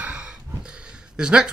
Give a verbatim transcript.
This next